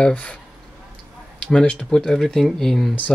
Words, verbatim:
I've managed to put everything inside